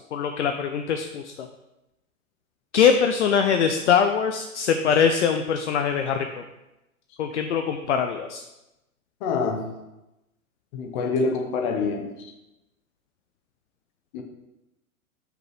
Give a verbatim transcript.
por lo que la pregunta es justa. ¿Qué personaje de Star Wars se parece a un personaje de Harry Potter? ¿Con quién tú lo compararías? Ah, ¿con cuál yo lo compararía?